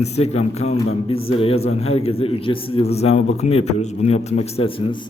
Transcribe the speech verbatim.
Instagram kanalından bizlere yazan herkese ücretsiz yıldızlama bakımı yapıyoruz. Bunu yaptırmak isterseniz